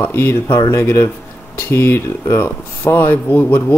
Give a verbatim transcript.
e to the power negative t to the uh, five with